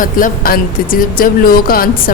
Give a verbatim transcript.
मतलब अंत, जब जब लोगों का अंत